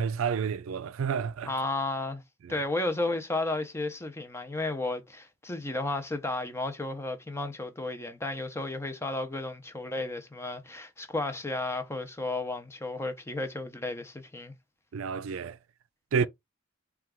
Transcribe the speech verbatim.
差的有点多了。啊，对，我有时候会刷到一些视频嘛，因为我自己的话是打羽毛球和乒乓球多一点，但有时候也会刷到各种球类的，什么 squash 呀，或者说网球或者皮克球之类的视频。了解。对，